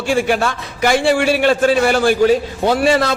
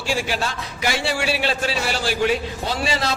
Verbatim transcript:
നോക്കി നിൽക്കണ്ട. കഴിഞ്ഞ വീഡിയോ നിങ്ങൾ എത്രയും വില നോക്കിക്കോളി. ഒന്നേ